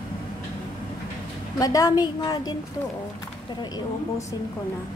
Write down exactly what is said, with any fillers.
Madami nga din to, oh. Pero iubusin ko na.